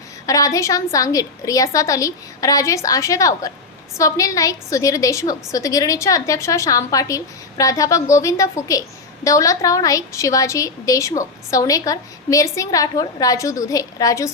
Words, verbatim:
राधेश्याम सांगीड, रियासत अली, राजेश आशेगावकर, स्वप्नील नाईक, सुधीर देशमुख, सूतगिरणीच्या अध्यक्षा श्याम पाटील, प्राध्यापक गोविंद फुके, दौलतराव नाईक, शिवाजी देशमुख, सौनेकर, मेरसिंग राठोड, राजू दुधे, राजू